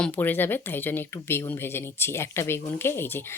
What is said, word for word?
কম পড়ে যাবে, তাই জন্য একটু বেগুন ভেজে নিচ্ছি। একটা বেগুনকে এই যে